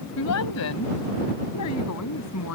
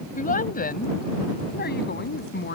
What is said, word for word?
to London. Where are you going this morning?